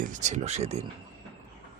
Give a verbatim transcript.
ছিল সেদিন।